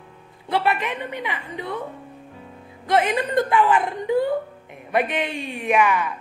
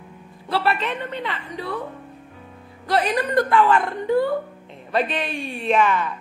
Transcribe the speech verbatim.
Go pakai nu mina ndu. Go inu mendu tawar ndu. Eh, bagai iya.